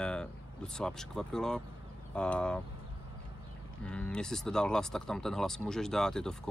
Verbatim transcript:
docela překvapilo. A jestli jsi dal hlas, tak tam ten hlas můžeš dát, je to v